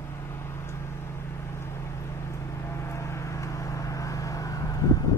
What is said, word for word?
(no speech)